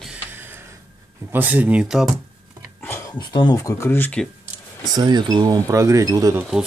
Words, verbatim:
И последний этап — установка крышки. Советую вам прогреть вот этот вот